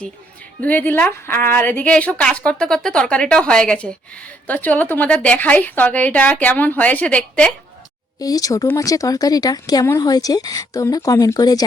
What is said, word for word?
দিচ্ছি, ধুয়ে দিলাম। আর এদিকে এইসব কাজ করতে করতে তরকারিটাও হয়ে গেছে। তো চলো তোমাদের দেখাই তরকারিটা কেমন হয়েছে দেখতে। এই ছোটো মাছের তরকারিটা কেমন হয়েছে তোমরা কমেন্ট করে